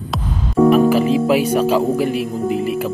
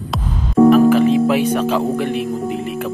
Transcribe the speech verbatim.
Ang kalipay sa kaugalingon dili ka